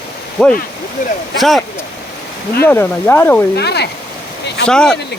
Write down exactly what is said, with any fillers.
ஓய் சார் இல்லை இல்லைண்ணா யார் ஓய் சார்